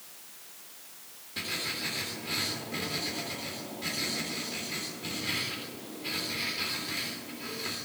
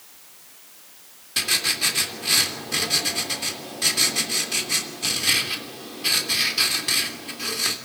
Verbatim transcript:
(no speech)